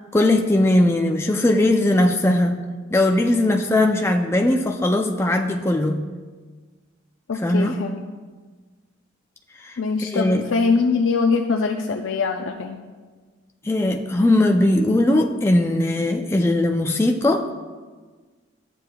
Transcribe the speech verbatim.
كل اهتمامي يعني بشوف الريلز نفسها، لو الريلز نفسها مش عجباني فخلاص بعدي كله. اوكي، فاهمة؟ حلو. ماشي، طب إيه فهميني ليه وجهة نظرك سلبية عن الأغاني؟ إيه هم بيقولوا ان الموسيقى